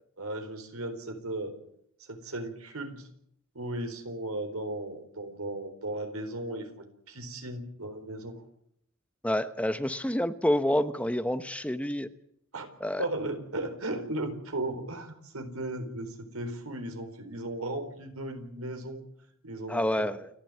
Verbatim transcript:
Ouais, je me souviens de cette, euh, cette scène culte où ils sont euh, dans, dans, dans, dans la maison et ils font une piscine dans la maison. Ouais, heu, je me souviens le pauvre homme quand il rentre chez lui, heu, Oh, le, le pauvre, c'était, mais c'était fou. Ils ont fait, ils ont rempli d'eau une maison. Ils ont ah fait ouais, ouais.